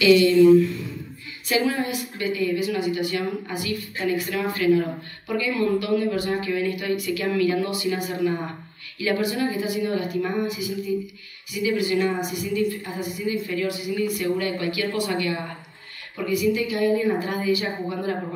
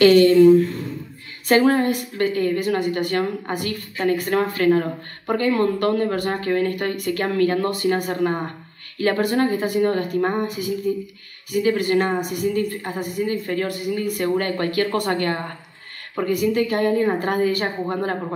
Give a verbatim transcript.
Eh, si alguna vez eh, ves una situación así tan extrema, frénalo. Porque hay un montón de personas que ven esto y se quedan mirando sin hacer nada. Y la persona que está siendo lastimada se siente, se siente presionada, se siente, hasta se siente inferior, se siente insegura de cualquier cosa que haga. Porque siente que hay alguien atrás de ella juzgándola por